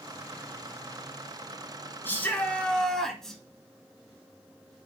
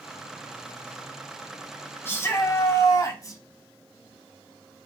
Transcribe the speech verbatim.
Shit!